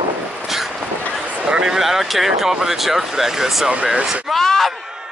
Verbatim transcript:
I don't even, I don't, can't even come up with a joke for that because that's so embarrassing. Mom!